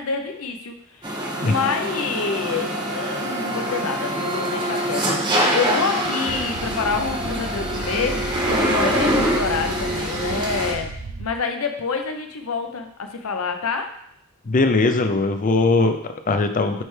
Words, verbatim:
desde o início. Mas não vou ter nada, não vou deixar de eu vou aqui preparar um procedimento do mês, preparar, é, mas aí depois a gente volta a se falar, tá? Beleza, Lu, eu vou ajeitar um